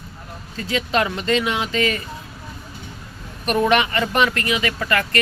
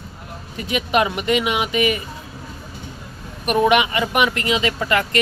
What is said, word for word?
ਤੇ ਜੇ ਧਰਮ ਦੇ ਨਾਂ ਤੇ ਕਰੋੜਾਂ ਅਰਬਾਂ ਰੁਪਈਆਂ ਦੇ ਪਟਾਕੇ